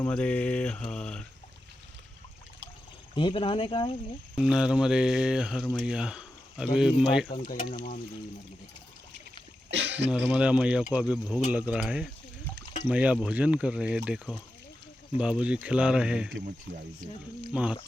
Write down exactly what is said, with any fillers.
नर्मदे हर, यहीं पर आने का है ये? नर्मदे हर मैया। अभी मैया नर्मदा मैया को अभी भोग लग रहा है, मैया भोजन कर रहे हैं। देखो बाबूजी खिला रहे हैं।